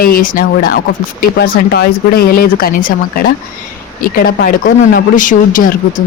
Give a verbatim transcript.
చేసినా కూడా ఒక ఫిఫ్టీ పర్సెంట్ టాయ్స్ కూడా వేయలేదు కనీసం అక్కడ. ఇక్కడ పడుకొని ఉన్నప్పుడు షూట్ జరుగుతుంది.